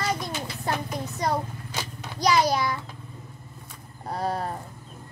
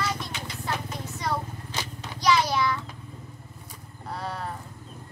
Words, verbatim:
lagging something, so yeah, yeah. Uh.